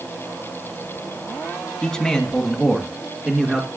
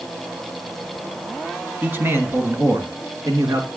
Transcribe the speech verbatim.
Each man hold an oar. Can you help?